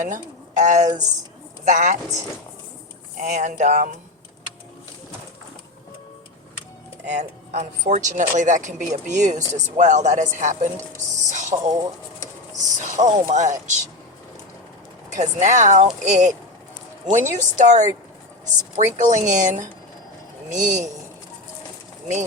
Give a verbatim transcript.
as that, and um, and unfortunately that can be abused as well. That has happened so so much, because now it when you start sprinkling in me